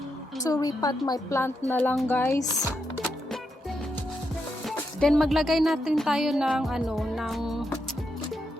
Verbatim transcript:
to repot my plant na lang guys. Then maglagay natin tayo ng ano, ng